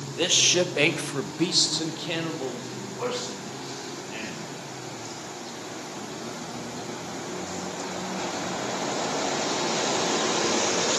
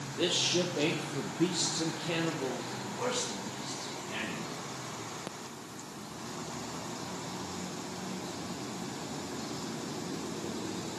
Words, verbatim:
This ship ate for beasts and cannibals, worse than beasts. Anyway.